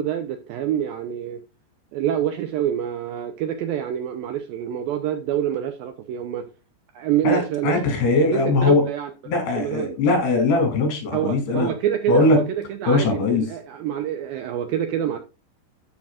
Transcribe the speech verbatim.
ده ده اتهام يعني لا وحش قوي. ما كده كده يعني ما- معلش الموضوع ده الدوله ملهاش علاقه فيه. هم مش انا انا مش تخيل رئيس ما الدوله هو يعني، بس لا هم لا لا ما بكلمكش على هو الرئيس، هو انا كده كده بقول هو لك كده كده بقولش على عادي. الرئيس. مع هو كده كده مع